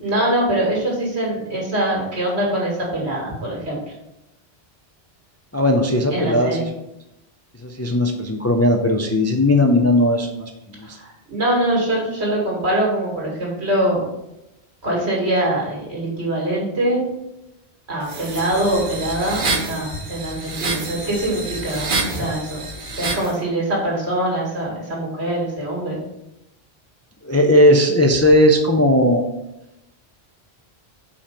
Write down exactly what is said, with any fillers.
No, no, pero ellos dicen esa, ¿qué onda con esa pelada, por ejemplo, Ah, bueno, sí, esa en la pelada, sí, serie? esa sí es una expresión colombiana, pero si dicen mina, mina no es una expresión nuestra. No, no, yo, yo lo comparo como, por ejemplo, ¿cuál sería el equivalente a pelado o pelada acá en Argentina? O sea, ¿qué significa allá eso? O sea, es como si esa persona, esa, esa mujer, ese hombre. E- Es, ese es como